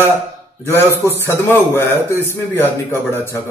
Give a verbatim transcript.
जो है उसको सदमा हुआ है, तो इसमें भी आदमी का बड़ा अच्छा